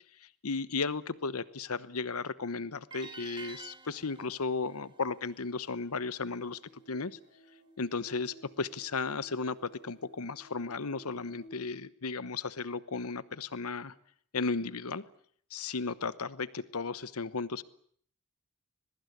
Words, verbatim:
Y y algo que podría quizá llegar a recomendarte es, pues sí, incluso, por lo que entiendo, son varios hermanos los que tú tienes. Entonces, pu pues, quizá hacer una plática un poco más formal, no solamente, digamos, hacerlo con una persona en lo individual, sino tratar de que todos estén juntos.